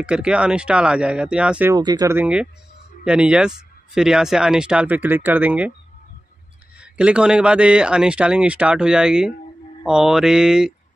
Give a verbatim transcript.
करके अनइंस्टॉल आ जाएगा। तो यहाँ से ओके कर देंगे यानी यस, फिर यहाँ से अनइंस्टॉल पे क्लिक कर देंगे। क्लिक होने के बाद ये अनइंस्टॉलिंग स्टार्ट हो जाएगी और ये